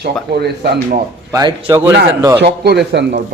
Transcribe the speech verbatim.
চক্করেসার not pipe চক্করেসার not চক্করেসার not